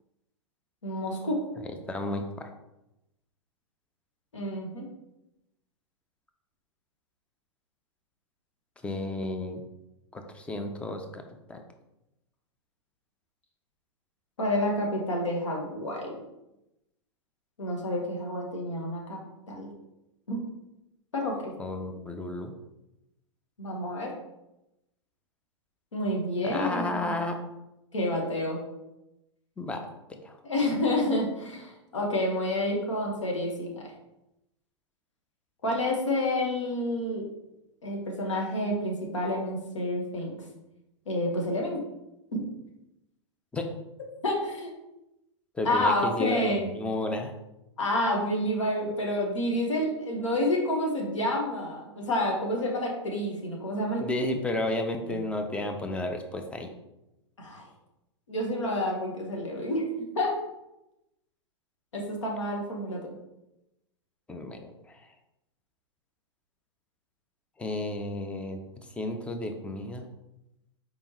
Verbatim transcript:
Moscú. Ahí está muy fácil. Ujú. Que cuatrocientos capital. ¿Cuál es la capital de Hawái? No sabía que Hawái tenía una capital. Pero ok, Honolulu. vamos a ver. Muy bien. Ah, qué bateo. Bateo. Ok, voy a ir con series y ¿cuál es el, el personaje principal en Stranger Things? Eh, pues Eleven. Pero tenía Ah, que decir ok. una. Ah, Millie Bobby, pero di- dice, el- no dice cómo se llama, o sea, cómo se llama la actriz, sino cómo se llama el... Sí, pero obviamente no te van a poner la respuesta ahí. Ay, yo sí me lo voy a dar porque es Eleven. Esto está mal formulado. Bueno. Eh, trescientos de comida.